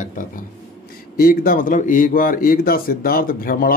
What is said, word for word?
लगता था। एकदा मतलब एक बार, एकदा सिद्धार्थ भ्रमणा